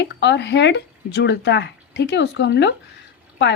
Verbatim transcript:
और हेड जुड़ता है, ठीक है, उसको हम लोग